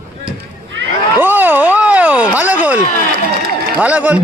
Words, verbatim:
ও ও ভালো গোল, ভালো গোল।